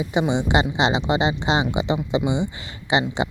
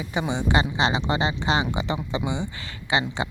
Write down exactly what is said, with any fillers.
เสมอกันค่ะแล้วก็ด้านข้างก็ต้องเสมอกันกับ